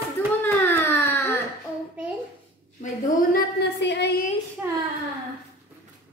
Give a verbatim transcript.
Donut! Open. May donut na si Ayesha.